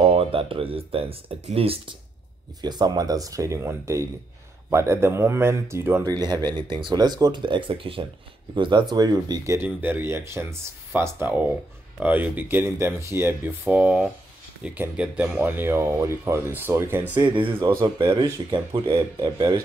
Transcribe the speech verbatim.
or that resistance, at least if you're someone that's trading on daily. But at the moment, you don't really have anything. So let's go to the execution, because that's where you'll be getting the reactions faster, or uh, you'll be getting them here before you can get them on your, what do you call this? So you can say this is also bearish. You can put a, a bearish